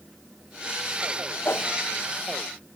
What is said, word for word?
(no speech)